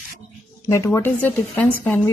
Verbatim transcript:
that what is the difference when we